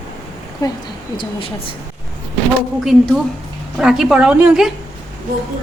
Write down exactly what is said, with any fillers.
এই জামা আছে। বউকু কিন্তু রাখি পরাওনি ওকে?